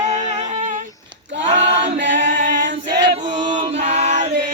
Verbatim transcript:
Come and